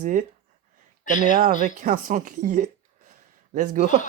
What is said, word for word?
Caméra avec un sanglier. Let's go.